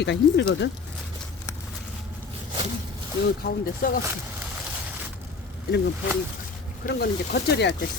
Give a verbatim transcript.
가 힘들거든. 여기 가운데 썩었어. 이런 거 버리고. 그런 거는 이제 겉절이 할 때 써.